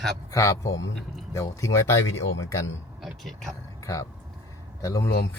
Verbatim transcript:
ครับครับผมเดี๋ยวทิ้งไว้ใต้วิดีโอเหมือนกันโอเคครับครับแต่รวมๆ